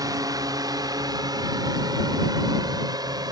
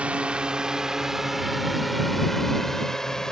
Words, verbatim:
(no speech)